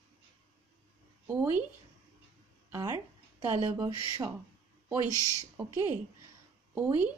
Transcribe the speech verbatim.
ওই আর তালব্য শ, ওইশ, ওকে? ওই